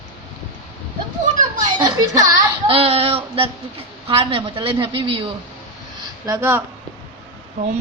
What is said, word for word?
แล้วพูดทำไมล่ะพี่ทัศน์เออพาร์ทเนี่ยมันจะเล่นแฮปปี้วิวแล้วก็ผม